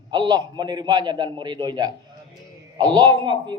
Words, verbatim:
Allah menerimanya dan meridhoinya. Allahumma